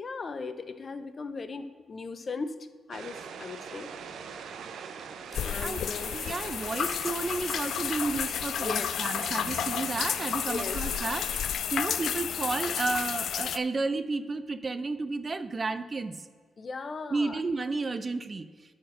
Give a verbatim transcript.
Yeah, it, it has become very nuisanced, I was I would say. And A I voice cloning is also being used for career Yes, scams. Have you seen that? Have you come across yes, that? You know, people call uh, uh, elderly people pretending to be their grandkids, yeah, needing money urgently.